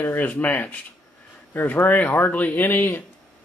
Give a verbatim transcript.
is matched. There's very hardly any